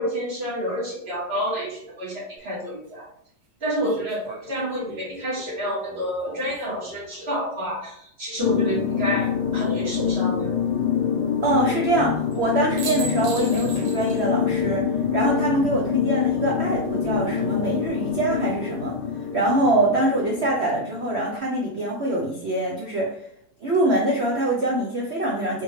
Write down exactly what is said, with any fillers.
天生柔韧性比较高的一群人会想一开始做瑜伽。但是我觉得这样的问题里面，一开始没有那个专业的老师指导的话，其实我觉得应该很容易受伤的。哦，是这样。我当时练的时候，我也没有请专业的老师，然后他们给我推荐了一个 app， 叫什么每日瑜伽还是什么。然后当时我就下载了之后，然后它那里边会有一些，就是入门的时候，它会教你一些非常非常简单。